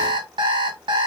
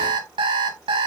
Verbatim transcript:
(no speech)